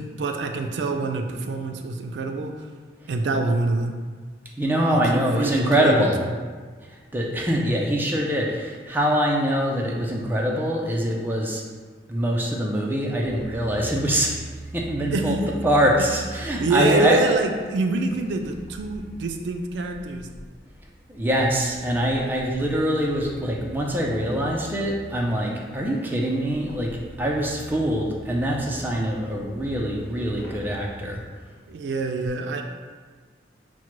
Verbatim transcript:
but I can tell when the performance was incredible, and that was one of them. You know how I know it was incredible? That yeah, he sure did. How I know that it was incredible is it was most of the movie. I didn't realize it was in multiple parts. Yeah, I, I, like you really think that the two distinct characters. Yes, and I, I literally was like, once I realized it, I'm like, are you kidding me? Like, I was fooled, and that's a sign of a really, really good actor. Yeah, yeah. I,